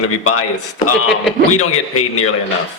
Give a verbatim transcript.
to be biased. Um, we don't get paid nearly enough.